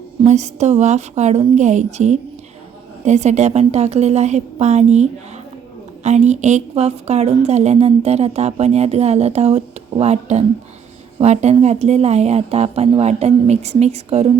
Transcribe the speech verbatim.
मस्त वाफ काढून घ्यायची. त्यासाठी आपण टाकलेलं आहे पाणी आणि एक वाफ काढून झाल्यानंतर आता आपण यात घालत आहोत वाटण. वाटण घातलेलं आहे. आता आपण वाटण मिक्स मिक्स करून